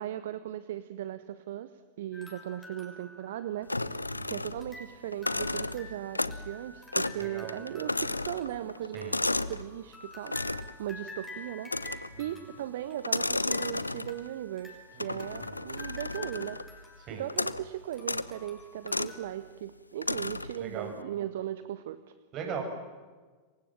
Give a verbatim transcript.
Aí agora eu comecei esse The Last of Us e já tô na segunda temporada, né? Que é totalmente diferente do tudo que eu já assisti antes, porque Legal. é meio ficção, né? Uma coisa meio futurística e tal, uma distopia, né? E também eu tava assistindo Steven Universe, que é um desenho, né? Sim. Então eu quero assistir coisas diferentes cada vez mais, que, enfim, me tirem da Legal. minha zona de conforto. Legal.